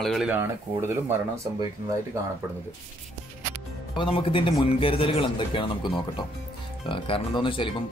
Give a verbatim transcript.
ആളുകളിലാണ് കൂടുതലും മരണം സംഭവിക്കുന്നതായിട്ട് കാണപ്പെടുന്നത്. അപ്പോൾ നമുക്ക് ഇതിന്റെ മുൻകരുതലുകൾ എന്തൊക്കെയാണ് നമുക്ക് നോക്കട്ടോ. കാരണം എന്താണെന്ന് വെച്ചാൽ ഇപ്പം